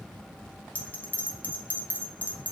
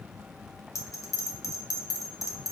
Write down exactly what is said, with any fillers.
(no speech)